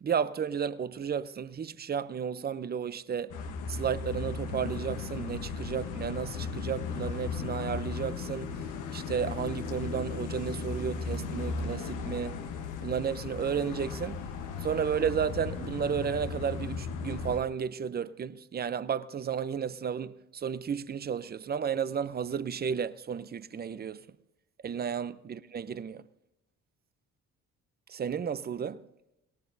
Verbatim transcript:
Bir hafta önceden oturacaksın, hiçbir şey yapmıyor olsan bile o işte slaytlarını toparlayacaksın, ne çıkacak, ne nasıl çıkacak, bunların hepsini ayarlayacaksın. İşte hangi konudan hoca ne soruyor, test mi, klasik mi, bunların hepsini öğreneceksin. Sonra böyle zaten bunları öğrenene kadar bir üç gün falan geçiyor, dört gün. Yani baktığın zaman yine sınavın son iki üç günü çalışıyorsun ama en azından hazır bir şeyle son iki üç güne giriyorsun. Elin ayağın birbirine girmiyor. Senin nasıldı?